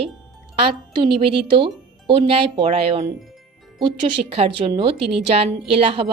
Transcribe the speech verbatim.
আত্মনিবেদিত ও ন্যায়পরায়ণ। উচ্চশিক্ষার জন্য তিনি যান এলাহাবাদ